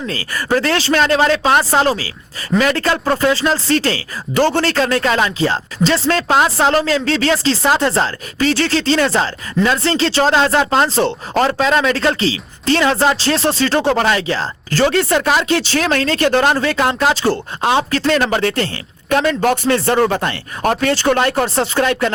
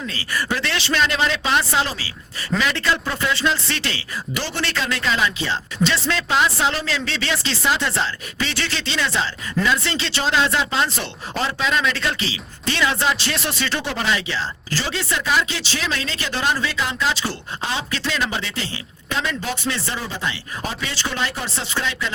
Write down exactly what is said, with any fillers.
ने प्रदेश में आने वाले पांच सालों में मेडिकल प्रोफेशनल सीटें दोगुनी करने का ऐलान किया, जिसमें पांच सालों में एमबीबीएस की सात हजार, पीजी की तीन हजार, नर्सिंग की चौदह हजार पाँच सौ और पैरामेडिकल की तीन हजार छह सौ सीटों को बढ़ाया गया। योगी सरकार के छह महीने के दौरान हुए कामकाज को आप कितने नंबर देते हैं? कमेंट बॉक्स में जरूर बताएं और पेज को लाइक और सब्सक्राइब करना